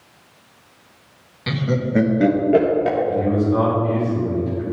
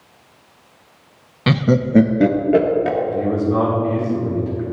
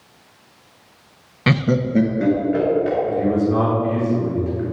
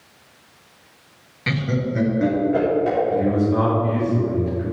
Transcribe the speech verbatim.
He was not easily to